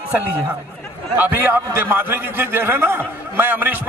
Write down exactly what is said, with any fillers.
लीजिए। हाँ, अभी आप माधुरी जी देख रहे ना, मैं अमरीश